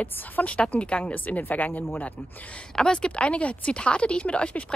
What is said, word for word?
vonstatten gegangen ist in den vergangenen Monaten. Aber es gibt einige Zitate, die ich mit euch bespreche.